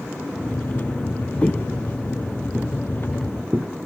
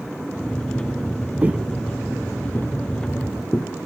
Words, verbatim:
(no speech)